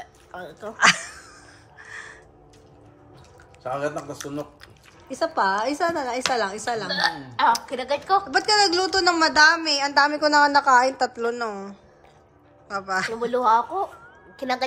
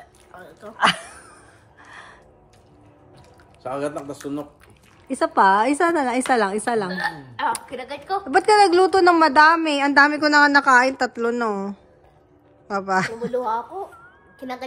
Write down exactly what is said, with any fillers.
Oh, ito. Sa kagat na, tapos kunok. Isa pa, isa na lang, isa lang, isa lang. Ah, kinagat ko. Ba't ka nagluto ng madami? Ang dami ko na nga nakain, tatlo no. Papa. Lumuluha ako. Kinagat